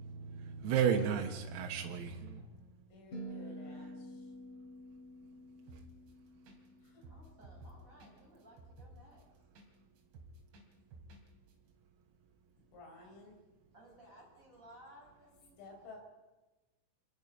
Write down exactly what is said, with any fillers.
Very nice, Ashley. Very good, Ash. Awesome. All right. Who would like to go next? Brian. I was like, I see a lot. Step up.